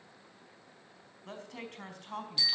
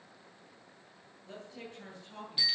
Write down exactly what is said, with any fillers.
Let's take turns talking.